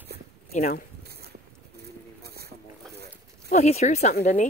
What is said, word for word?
you know. Well, he threw something, didn't he?